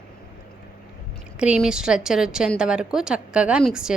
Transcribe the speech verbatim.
Creamy structure వచ్చేంత వరకు చక్కగా మిక్స్ చేసుకోవాలి.